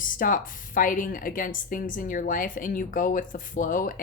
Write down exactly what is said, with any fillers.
stop fighting against things in your life and you go with the flow